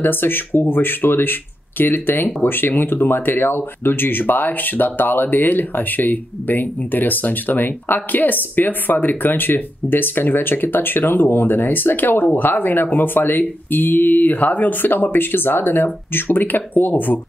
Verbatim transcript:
dessas curvas todas que ele tem. Gostei muito do material do desbaste da tala dele, achei bem interessante também. A Q S P, fabricante desse canivete aqui, tá tirando onda, né? Esse daqui é o Raven, né, como eu falei, e Raven eu fui dar uma pesquisada, né, descobri que é corvo.